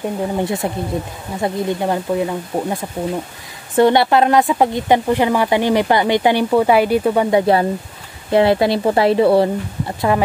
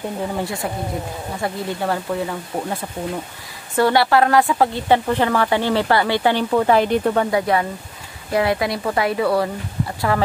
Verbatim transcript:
Doon naman siya sa gilid. Nasa gilid naman po yun ang po, nasa puno. So, na, para nasa pagitan po siya ng mga tanim. May, pa, may tanim po tayo dito banda dyan. Yan, may tanim po tayo doon. At saka